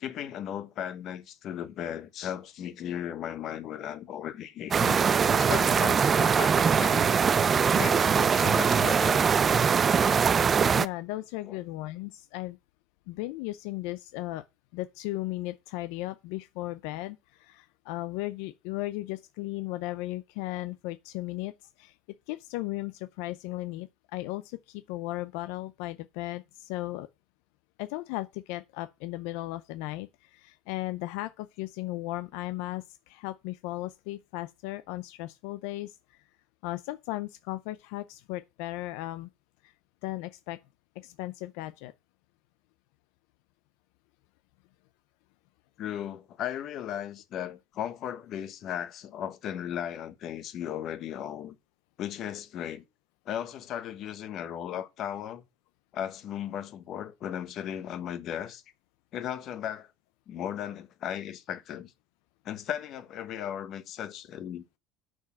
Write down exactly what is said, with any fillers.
Keeping a notepad next to the bed helps me clear my mind when I'm overthinking. Yeah, those are good ones. I've been using this uh the two minute tidy up before bed, uh where you where you just clean whatever you can for two minutes. It keeps the room surprisingly neat. I also keep a water bottle by the bed so I don't have to get up in the middle of the night. And the hack of using a warm eye mask helped me fall asleep faster on stressful days. Uh, sometimes comfort hacks work better um, than expect expensive gadget. True. I realize that comfort-based hacks often rely on things we already own, which is great. I also started using a roll-up towel as lumbar support when I'm sitting on my desk. It helps my back more than I expected. And standing up every hour makes such a